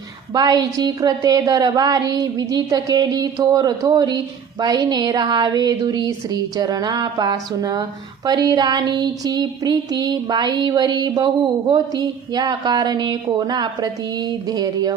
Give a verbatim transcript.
बाईची कृते दरबारी, विदित केली थोर थोरी, बाईने राहावे दुरी श्रीचरणापासून. परिराणीची प्रीती बाईवरी बहु होती, या कारणे कोणाप्रती धैर्य